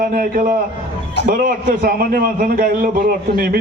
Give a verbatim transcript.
ऐकायला बरं वाटतं, सामान्य माणसानं गायलेलं बरं वाटतं नेहमी.